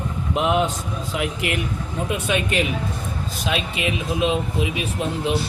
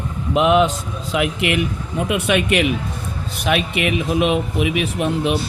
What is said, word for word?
বাস, cycle, motorcycle. Cycle হলো পরিবেশ বান্ধব